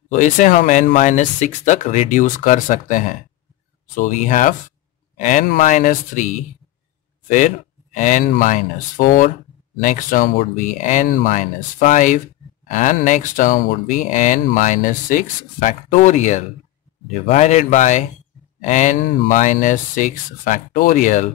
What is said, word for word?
तो इसे हम n माइनस सिक्स तक रिड्यूस कर सकते हैं। So we have n minus three, फिर n minus four, next term would be n minus five and next term would be n minus six factorial divided by n minus six factorial